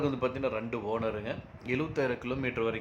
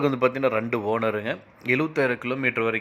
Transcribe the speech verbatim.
வந்து பார்த்தீங்கன்னா ரெண்டு ஓனருங்க எழுபத்தாயிரம் கிலோமீட்டர் வரைக்கும்